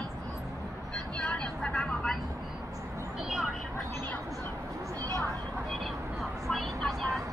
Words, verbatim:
一二两块八毛八一，一二十块钱两个，一二十块钱两个，欢迎大家。